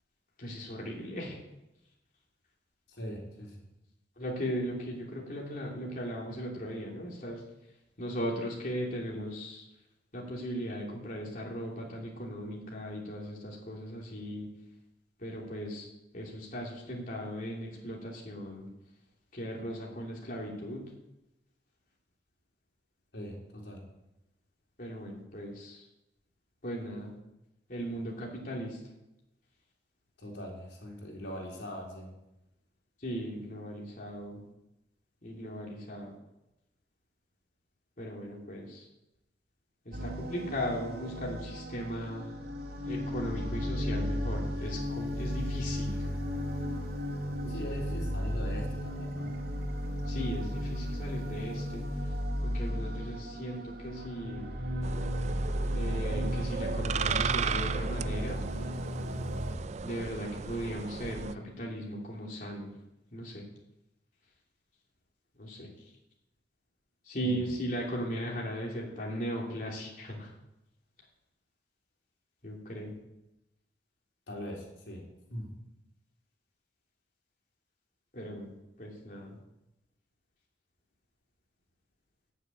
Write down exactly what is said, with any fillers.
Pues es horrible. Sí, sí, sí. Lo que, lo que yo creo que lo que, la- lo que hablábamos el otro día, ¿no? Estas, nosotros que tenemos la posibilidad de comprar esta ropa tan económica y todas estas cosas así, pero pues eso está sustentado en explotación que roza con la esclavitud. Sí, total. Pero bueno, pues, pues nada, el mundo capitalista. Total, exacto. Y globalizado encima. Sí, globalizado y globalizado. Pero bueno, pues está complicado buscar un sistema económico y social mejor. Es, com- es difícil. Sí, es difícil salir de este también, ¿no? Sí, es difícil salir de este, aunque algunas veces siento que si, eh, que si la economía se hiciera de otra manera, de verdad que podríamos tener un capitalismo como sano. No sé, no sé. Sí, Mm, si la economía dejara de ser tan neoclásica, yo creo. tal vez, sí. Mm. Pero bueno, pues nada.